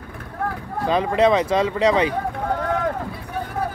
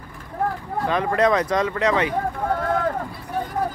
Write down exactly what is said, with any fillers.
चल पड़िया भाई, चल पड़िया भाई।